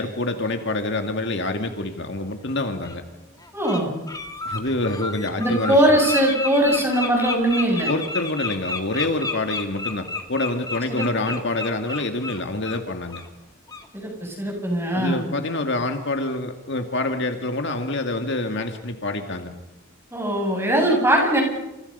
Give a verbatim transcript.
கூட துணைப்பாடகர் அந்த மாதிரிலாம் யாருமே கூட்டிட்டு அவங்க மட்டும்தான் வந்தாங்க. அது கொஞ்சம் ஆச்சரியமான ஒருத்தர் கூட இல்லைங்க. அவங்க ஒரே ஒரு பாடகி மட்டும்தான். கூட வந்து துணைக்கு இன்னொரு ஆண் பாடகர் அந்த மாதிரிலாம் எதுவுமே இல்லை. அவங்க தான் பண்ணாங்க. பார்த்தீங்கன்னா ஒரு ஆண் பாடல் பாட வேண்டிய இடத்துல கூட அவங்களே அதை வந்து மேனேஜ் பண்ணி பாடிட்டாங்க.